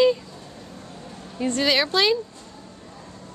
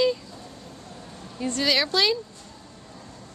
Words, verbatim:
You see the airplane?